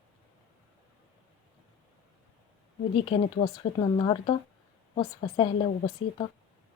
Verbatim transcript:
ودي كانت وصفتنا النهاردة، وصفة سهلة وبسيطة